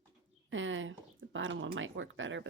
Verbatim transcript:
Uh, the bottom one might work better, but